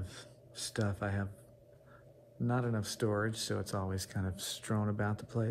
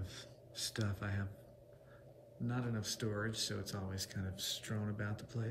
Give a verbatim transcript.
stuff. I have not enough storage, so it's always kind of strewn about the place.